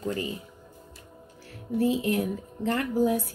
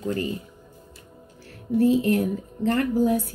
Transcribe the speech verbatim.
The end. God bless you.